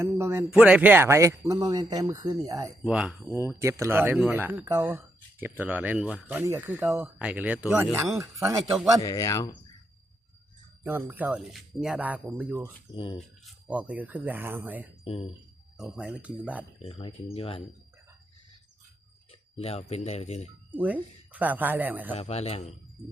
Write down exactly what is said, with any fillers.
มันโมเมนต์ผู้ใดแพ้ไปมันโมเมนต์แต่เมื่อคืนนี่ไอ้ว้าโอ้เจ็บตลอดเลยนัวล่ะคือเก่าเจ็บตลอดเลยนัวตอนนี้ก็คือเก่าไอ้ก็เลี้ยตัวย้อนหลังฟังให้จบก่อนเอาย้อนเก่าเนี่ยเนี่ยดาผมมาอยู่ออกไปก็ขึ้นไปหาหอยเอาหอยมากินบ้านเออหอยกินที่บ้านแล้วเป็นได้จริงเว้ยฟ้าพาแรงไหมครับฟ้าพาแรง